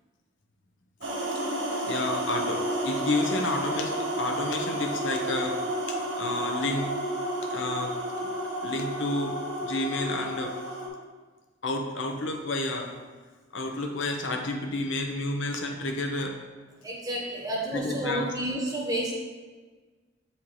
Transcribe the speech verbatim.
Yeah, auto. It gives an automation automation things like uh, uh, link uh, link to Gmail and uh, out, Outlook via Outlook via ChatGPT, make new mails and trigger uh, Exactly. Uh, so, trigger so drafts. we used to waste